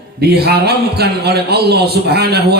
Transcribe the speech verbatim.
diharamkan oleh Allah Subhanahu wa